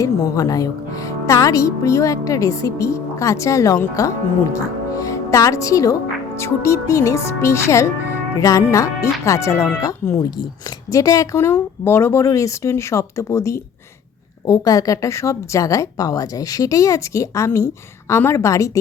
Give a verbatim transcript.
মহানায়ক। তারই প্রিয় একটা রেসিপি কাঁচা লঙ্কা মুরগি। তার ছিল ছুটির দিনে স্পেশাল রান্না এই কাঁচা লঙ্কা মুরগি, যেটা এখনও বড় বড় রেস্টুরেন্ট সপ্তপদী ও ক্যালকাটা সব জায়গায় পাওয়া যায়। সেটাই আজকে আমি আমার বাড়িতে